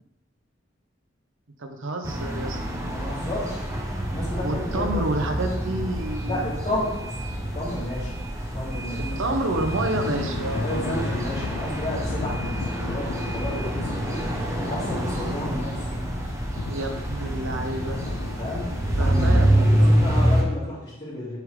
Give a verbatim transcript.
انت بتهزر يا اسطى. ما بهزرش. الناس كلها بتعمل كده والتمر دلوقتي. والحاجات دي. لا التمر، التمر ماشي، التمر ماشي، التمر والميه ماشي. هو الزمن ماشي، قصدي بقى سلع الخضار والخضار والرز. اصلا بيصدروا الناس. يا ابن اللعيبه. فاهم؟ فاهمان. الزبده على الراجل، ما تروح تشتري بالليل.